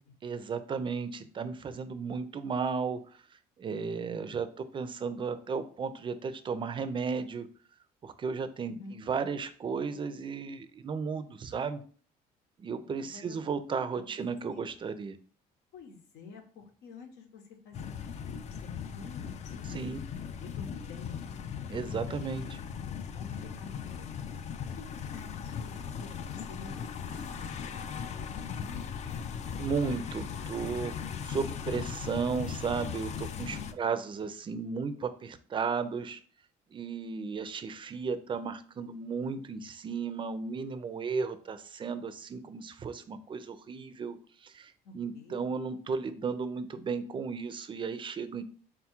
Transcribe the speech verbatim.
Exatamente, está me fazendo muito mal, eh, eu já estou pensando até o ponto de até de tomar remédio, porque eu já tentei Uhum. várias coisas e e não mudo, sabe. E eu preciso Agora, voltar à rotina que eu você gostaria. pois é, porque antes você fazia tudo certinho, Sim, comia tão bem, exatamente. ontem estava fazendo tudo certinho, você não está cansado? Muito, tô sob pressão, sabe, eu tô com os prazos, assim, muito apertados, e a chefia tá marcando muito em cima, o mínimo erro tá sendo, assim, como se fosse uma coisa horrível, Ok. então eu não tô lidando muito bem com isso, e aí chego em